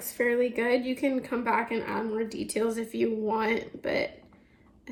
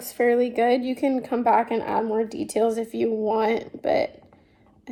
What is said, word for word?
It's fairly good. You can come back and add more details if you want, but